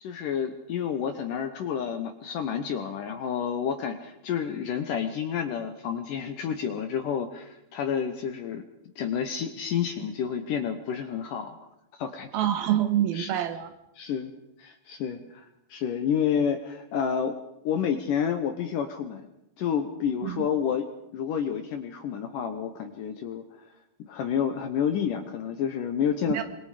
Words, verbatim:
就是因为我在那儿住了蛮算蛮久了嘛，然后我感就是人在阴暗的房间住久了之后，他的就是整个心心情就会变得不是很好，我感觉哦，明白了。是是是因为呃，我每天我必须要出门，就比如说嗯，我如果有一天没出门的话，我感觉就很没有很没有力量，可能就是没有见到没有